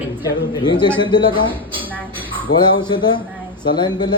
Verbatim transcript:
Injection दिलं का? गोळ्या औषध, सलाईन दिलं?